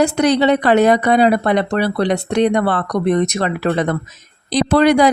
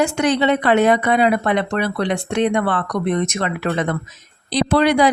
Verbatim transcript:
സ്ത്രീകളെ കളിയാക്കാനാണ് പലപ്പോഴും കുലസ്ത്രീ എന്ന വാക്ക് ഉപയോഗിച്ചു കണ്ടിട്ടുള്ളതും. ഇപ്പോഴിതാ